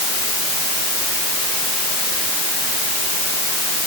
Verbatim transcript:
(no speech)